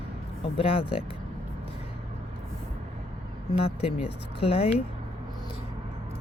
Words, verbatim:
obrazek. Na tym jest klej.